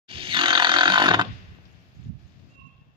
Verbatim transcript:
(no speech)